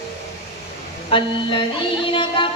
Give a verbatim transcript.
الذين